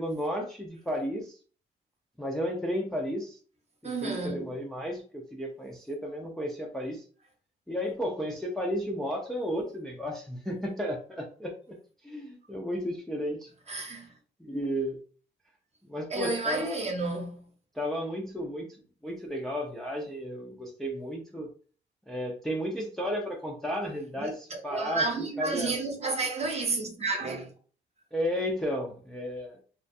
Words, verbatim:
no norte de Paris, mas eu entrei em Paris, depois uhum. que eu demorei mais, porque eu queria conhecer, também não conhecia Paris. E aí, pô, conhecer Paris de moto é outro negócio, né? É muito diferente. E... Mas, pô, eu imagino. Tava muito, muito, muito legal a viagem, eu gostei muito. É, tem muita história para contar, na realidade, se parar... Eu não me imagino fazendo isso, sabe? É, então, é,